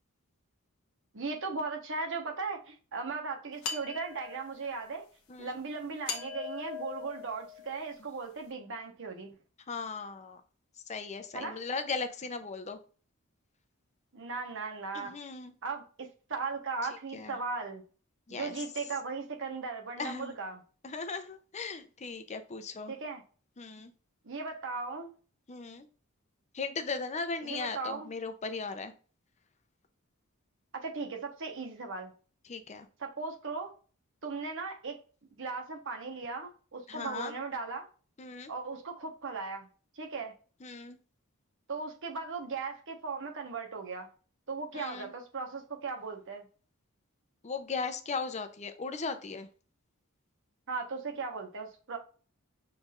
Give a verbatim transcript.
ये तो बहुत अच्छा है। जो पता है, अ, मैं बताती हूँ इस थ्योरी का डायग्राम, मुझे याद है। हम्म। लंबी लंबी लाइनें गई हैं, गोल गोल डॉट्स गए, इसको बोलते हैं बिग बैंग थ्योरी। हाँ, सही है है सही, ना? मतलब गैलेक्सी ना बोल दो। ना ना ना। हम्म। अब इस साल का ठीक आखिरी है। सवाल, जो यस। जीतेगा वही सिकंदर वरना मुर्गा। ठीक है, पूछो। ठीक है। हम्म। ये बताओ। हम्म। हिंट दे देना अगर नहीं ये आया तो, बताओ। मेरे ऊपर ही आ रहा है। अच्छा ठीक है, सबसे इजी सवाल। ठीक है। सपोज करो, तुमने ना एक गिलास में पानी लिया, उसको हाँ। भगोने में डाला हम्म। और उसको खूब खौलाया। ठीक है। हम्म। तो उसके बाद वो गैस के फॉर्म में कन्वर्ट हो गया। तो वो क्या हो हम्म। जाता है, उस प्रोसेस को क्या बोलते हैं? वो गैस क्या हो जाती है, उड़ जाती है? हाँ, तो उसे क्या बोलते हैं उस